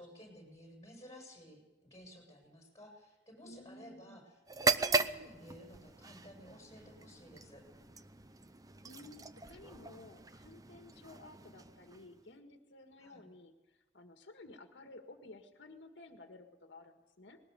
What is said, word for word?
条件で見える珍しい現象ってありますか？でもしあれば、どういうふうに見えるのか簡単に教えてほしいです。他にも完全超アップだったり、現実のようにあの空に明るい帯や光の点が出ることがあるんですね。